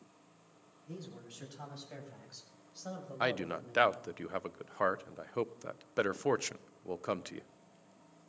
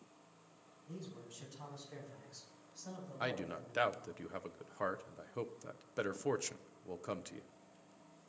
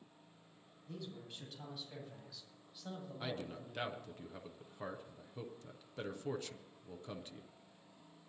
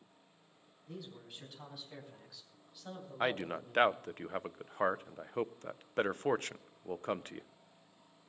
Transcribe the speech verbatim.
These were Sir Thomas Fairfax, son of the Lord... I do not doubt that you have a good heart, and I hope that better fortune will come to you.